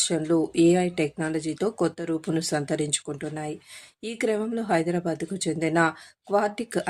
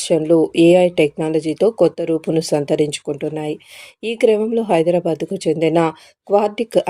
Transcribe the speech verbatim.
లు ఏఐ టెక్నాలజీతో కొత్త రూపును సంతరించుకుంటున్నాయి. ఈ క్రమంలో హైదరాబాద్కు చెందిన క్వార్టిక్